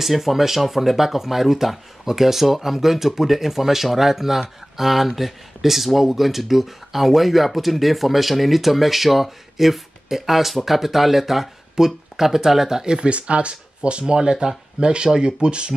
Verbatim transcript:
information from the back of my router. Okay, so I'm going to put the information right now, and this is what we're going to do. And when you are putting the information, you need to make sure if it asks for capital letter, put capital letter. If it asks for small letter, make sure you put small